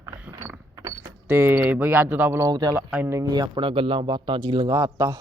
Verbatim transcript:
ਤੇ ਬਈ ਅੱਜ ਦਾ ਵਲੌਗ ਚੱਲ ਇੰਨੇ ਹੀ ਆਪਣਾ ਗੱਲਾਂ ਬਾਤਾਂ 'ਚ ਹੀ ਲੰਘਾਤਾ